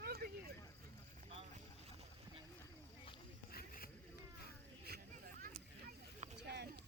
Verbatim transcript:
ten.